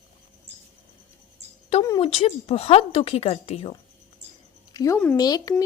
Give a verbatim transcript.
तुम मुझे बहुत दुखी करती हो। You make me